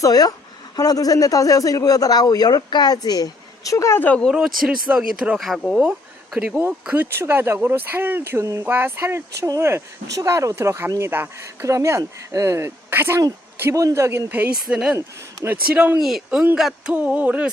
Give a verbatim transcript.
어요? 하나, 둘, 셋, 넷, 다섯, 여섯, 일곱, 여덟, 아홉, 열까지 추가적으로 질석이 들어가고, 그리고 그 추가적으로 살균과 살충을 추가로 들어갑니다. 그러면 어, 가장 기본적인 베이스는 지렁이, 응가, 토를